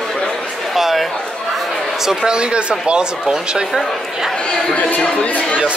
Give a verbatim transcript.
Hi. So apparently you guys have bottles of Bone Shaker? Yeah. Can we get two, please? Yes.